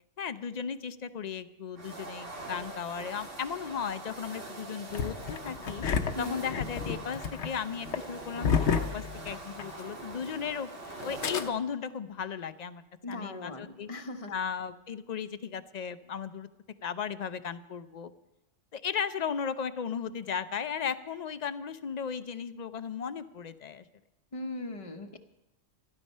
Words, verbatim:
হ্যাঁ, দুজনেই চেষ্টা করি একটু দুজনেই গান গাওয়ার। আ এমন হয় যখন আমরা একটু দুজন দূরত্বে থাকি, তখন দেখা যায় যে এপাশ থেকে আমি একটা শুরু করলাম, ওপাশ থেকে একজন শুরু করল। তো দুজনের ও ওই এই বন্ধনটা খুব ভালো লাগে আমার কাছে। আমি দারুণ! মাঝেমধ্যেই আ ফিল করি যে ঠিক আছে আমরা দূরত্ব থাকলে আবার এভাবে গান করব। তো এটা আসলে অন্যরকম একটা অনুভূতি জাগায়। আর এখন ওই গানগুলো শুনলে ওই জিনিসগুলোর কথা মনে পড়ে যায় আসলে। হুম। এ